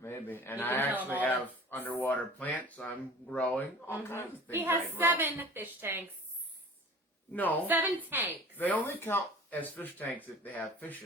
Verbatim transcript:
Maybe. And I actually have underwater plants. So I'm growing all mm-hmm. kinds of things. He has seven fish tanks. No. Seven tanks. They only count as fish tanks if they have fish in